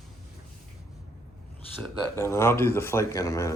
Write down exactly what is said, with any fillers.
Set that down. I'll do the flake in a minute.